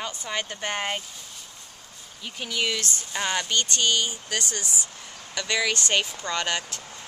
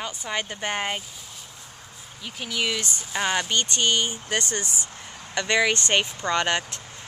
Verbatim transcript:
outside the bag. You can use uh, B T. This is a very safe product.